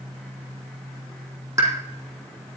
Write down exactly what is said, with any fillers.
(no speech)